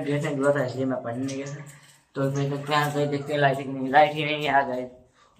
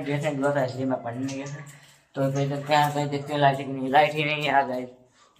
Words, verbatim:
Dressing हुआ था इसलिए मैं पढ़ने गया था। तो फिर क्या कहते लाइट नहीं लाइट ही नहीं आ गई।